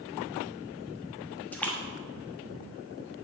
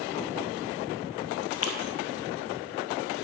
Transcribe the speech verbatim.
(no speech)